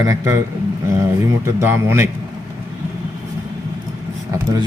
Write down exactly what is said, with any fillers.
একটা রিমোটের দাম অনেক। আপনারা